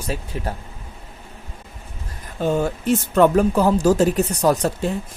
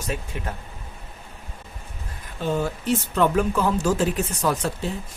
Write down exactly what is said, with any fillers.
Sec theta. इस problem को हम दो तरीके से सॉल्व सकते हैं।